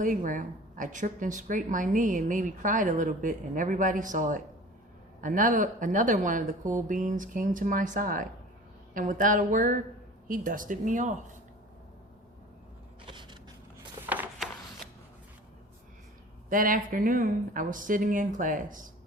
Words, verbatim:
playground. I tripped and scraped my knee and maybe cried a little bit, and everybody saw it. Another, another one of the cool beans came to my side, and without a word, he dusted me off. That afternoon, I was sitting in class.